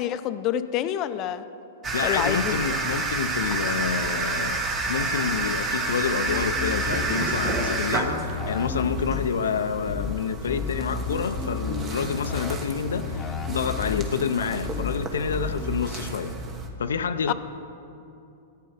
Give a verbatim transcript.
ياخد الدور التاني ولا لا ولا عادي؟ ممكن ممكن يكون ممكن يكون تبادل ادوار وكده يعني مثلا ممكن واحد يبقى من الفريق التاني معاه الكوره فالراجل مثلا الباك اليمين ده ضغط عليه فضل معاه فالراجل التاني ده دخل في النص شويه ففي حد